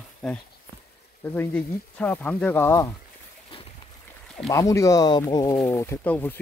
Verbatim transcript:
네. 그래서 이제 이 차 방제가 마무리가 뭐 됐다고 볼 수